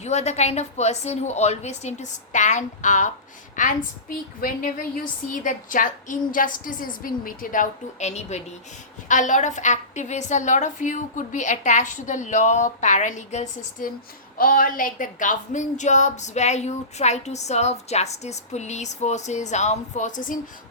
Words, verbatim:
You are the kind of person who always tend to stand up and speak whenever you see that ju- injustice is being meted out to anybody. A lot of activists, a lot of you could be attached to the law, paralegal system, or like the government jobs where you try to serve justice, police forces, armed forces, in